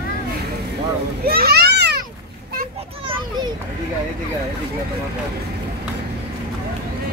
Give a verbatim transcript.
Etika, etika, etika teman-teman.